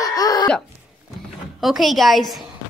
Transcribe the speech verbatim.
Go. Okay, guys.